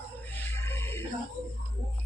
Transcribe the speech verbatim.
(no speech)